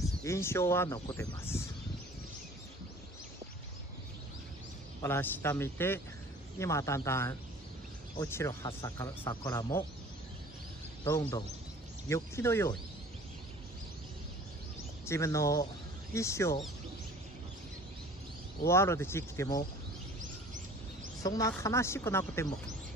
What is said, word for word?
印象は残ってます。ほら下見て、今だんだん落ちる桜もどんどん雪のように自分の一生終わる時期でもそんな悲しくなくても